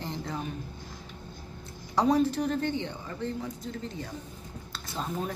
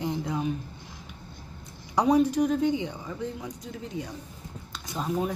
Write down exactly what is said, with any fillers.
And um, I wanted to do the video. I really wanted to do the video. So I'm going to